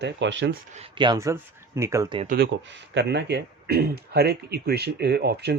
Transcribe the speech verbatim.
सकता है क्वेश्चंस के आंसर्स निकलते हैं। तो देखो करना क्या है, हर एक इक्वेशन ऑप्शन